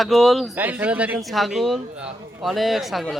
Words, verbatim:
ছাগল, এখানে দেখেন ছাগল, অনেক ছাগল